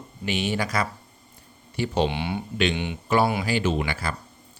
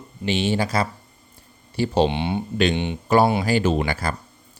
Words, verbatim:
นี้นะครับที่ผมดึงกล้องให้ดูนะครับ